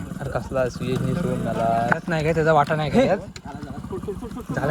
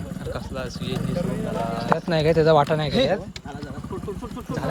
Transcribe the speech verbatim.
कसला असली नाही काय त्याचा वाटा नाही काय